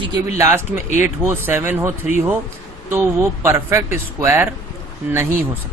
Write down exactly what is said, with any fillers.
के भी लास्ट में एट हो, सेवन हो, थ्री हो तो वो परफेक्ट स्क्वायर नहीं हो सकता।